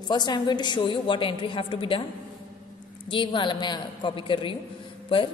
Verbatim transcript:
First I am going to show you what entry have to be done. ये वाला मैं copy कर रही हूँ, पर